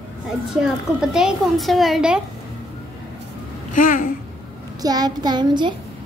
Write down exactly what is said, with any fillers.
अच्छा, आपको पता है कौन सा वर्ड है? हाँ। क्या है, बताएं मुझे।